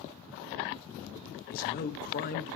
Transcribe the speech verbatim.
is no crime.